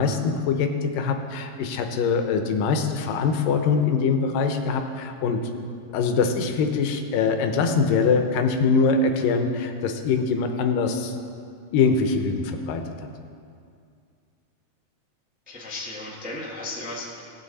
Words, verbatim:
meisten Projekte gehabt. Ich hatte äh, die meiste Verantwortung in dem Bereich gehabt und also, dass ich wirklich äh, entlassen werde, kann ich mir nur erklären, dass irgendjemand anders irgendwelche Lügen verbreitet hat. Okay, verstehe. Und dann hast du irgendwas